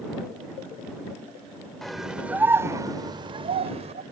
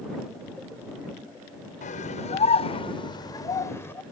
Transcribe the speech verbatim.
(no speech)